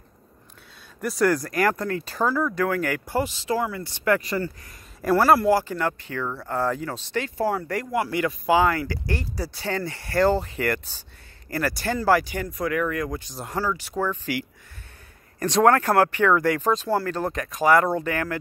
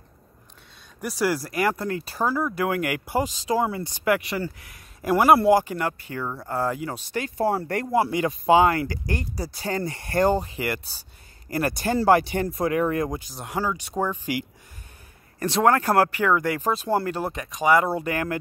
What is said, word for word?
This is Anthony Turner doing a post-storm inspection. And when I'm walking up here, uh, you know, State Farm, they want me to find eight to ten hail hits in a ten by ten foot area, which is one hundred square feet. And so when I come up here, they first want me to look at collateral damage.